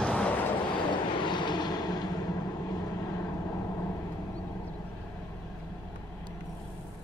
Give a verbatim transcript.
(no speech)